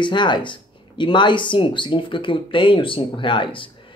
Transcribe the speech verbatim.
reais. E mais cinco significa que eu tenho cinco reais.